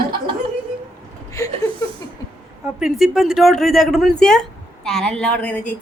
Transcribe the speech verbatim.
പ്രിൻസിപ്പ് എന്നിട്ട് ഓർഡർ ചെയ്തേക്കണം പ്രിൻസിയ? ഞാനല്ല ഓർഡർ ചെയ്ത ചേച്ചി.